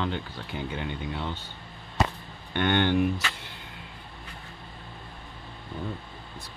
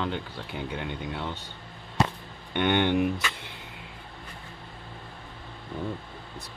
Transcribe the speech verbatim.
it because I can't get anything else. And well,